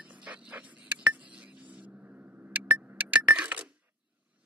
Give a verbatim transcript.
(no speech)